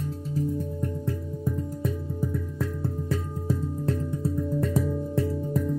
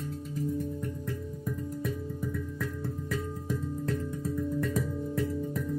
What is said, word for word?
(no speech)